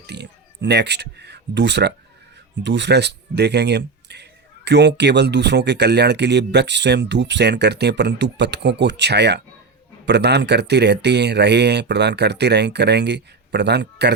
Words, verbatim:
सकती हैं। नेक्स्ट दूसरा दूसरा देखेंगे हम, क्यों केवल दूसरों के कल्याण के लिए वृक्ष स्वयं धूप सहन करते हैं परंतु पत्तों को छाया प्रदान करते रहते हैं रहे हैं प्रदान करते रहें करेंगे प्रदान कर